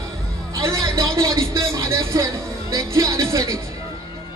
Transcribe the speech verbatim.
And right now, boy, this name and their friend, they can't defend it.